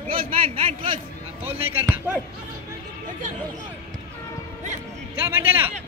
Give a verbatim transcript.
Close man, man close. Foul नहीं करना. जा मंडला.